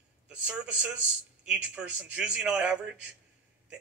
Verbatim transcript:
The services each person choosing on average, the